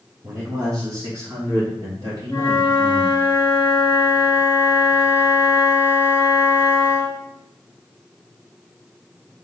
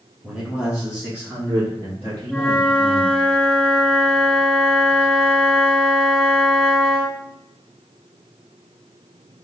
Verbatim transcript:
when it was six hundred thirty-nine. And